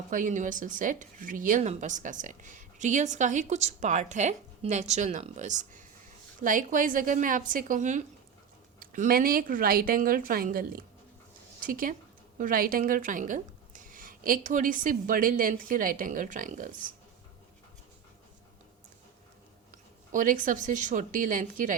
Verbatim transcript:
आपका universal set real numbers का set, रियल्स का ही कुछ पार्ट है नेचुरल नंबर्स। लाइकवाइज अगर मैं आपसे कहूँ, मैंने एक राइट एंगल ट्राइंगल ली, ठीक है, राइट एंगल ट्राइंगल, एक थोड़ी सी बड़े लेंथ के राइट एंगल ट्राइंगल्स और एक सबसे छोटी लेंथ की